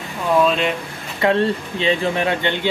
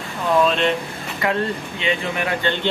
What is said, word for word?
और कल ये जो मेरा जल गया